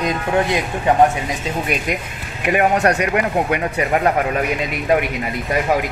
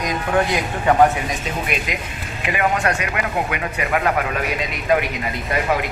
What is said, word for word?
El proyecto que vamos a hacer en este juguete, ¿qué le vamos a hacer? Bueno, como pueden observar, la farola viene linda, originalita de fábrica.